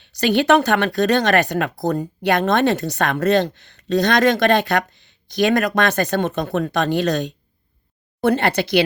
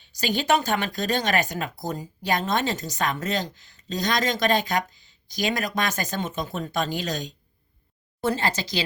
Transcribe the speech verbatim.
สิ่งที่ต้องทำมันคือเรื่องอะไรสำหรับคุณอย่างน้อย หนึ่งถึงสาม เรื่องหรือห้าเรื่องก็ได้ครับเขียนมันออกมาใส่สมุดของคุณตอนนี้เลยคุณอาจจะเขียน